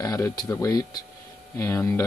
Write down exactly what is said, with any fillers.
added to the weight, and